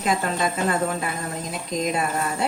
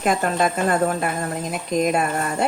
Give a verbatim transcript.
ക്കകത്ത് ഉണ്ടാക്കുന്നത് അതുകൊണ്ടാണ് നമ്മളിങ്ങനെ കേടാകാതെ